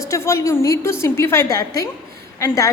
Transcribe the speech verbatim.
First of all, you need to simplify that thing, and that